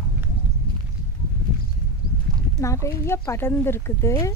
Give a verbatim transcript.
நிறைய படர்ந்து இருக்குது.